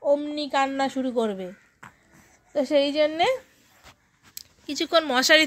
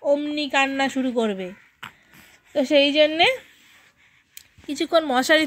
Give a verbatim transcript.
অমনি কান্না শুরু করবে। তো সেই জন্যে কিছুক্ষণ মশারি